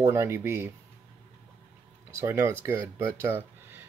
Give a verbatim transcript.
four ninety B, so I know it's good. But uh,